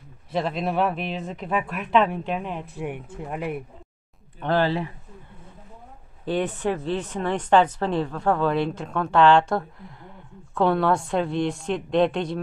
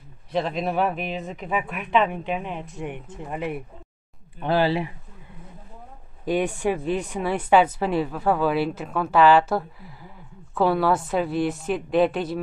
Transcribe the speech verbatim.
Já tá vindo um aviso que vai cortar a minha internet, gente. Olha aí. Olha. Esse serviço não está disponível. Por favor, entre em contato com o nosso serviço de atendimento.